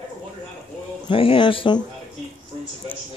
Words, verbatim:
Hey, handsome.